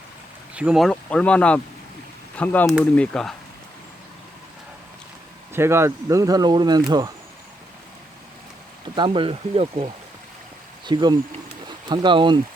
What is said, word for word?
지금 얼, 얼마나 반가운 물입니까? 제가 능선을 오르면서 땀을 흘렸고 지금 반가운